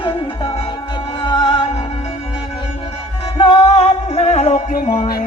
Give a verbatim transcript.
ตอนนอนหน้าโลกอยู่หมอย